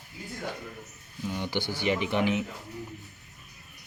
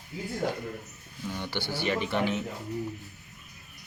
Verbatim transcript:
तसंच या ठिकाणी